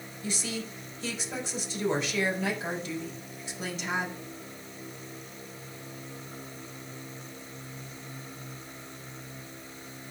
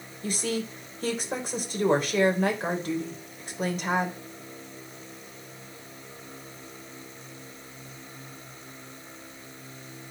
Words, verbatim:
You see, he expects us to do our share of night guard duty, explained Tad.